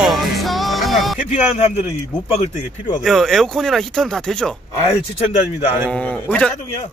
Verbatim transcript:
항상 캠핑하는 사람들은 이 못 박을 때 이게 필요하거든요. 에어컨이나 히터는 다 되죠? 아유, 추천드립니다. 안에 보면. 의자, 자동이야.